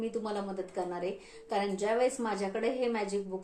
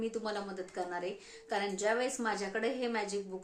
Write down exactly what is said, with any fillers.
मी तुम्हाला मदत करणार आहे. कारण ज्यावेळेस माझ्याकडे हे मॅजिक बुक